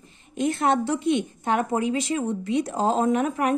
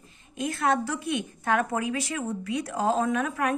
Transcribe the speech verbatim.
এই খাদ্য কি তারা পরিবেশের উদ্ভিদ ও অন্যান্য প্রাণী